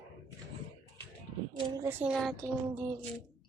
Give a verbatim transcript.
Yan kasi natin din.